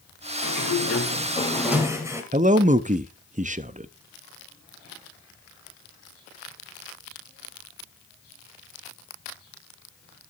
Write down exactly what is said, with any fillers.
"Hello, Mookie," he shouted.